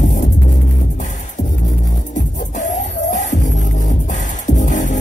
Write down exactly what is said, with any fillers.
(no speech)